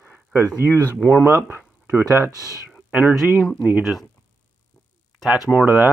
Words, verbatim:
Because use warm up to attach energy, you can just attach more to that.